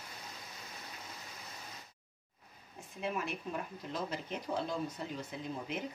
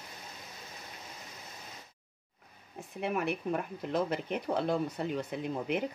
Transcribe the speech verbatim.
السلام عليكم ورحمة الله وبركاته. اللهم صل وسلم وبارك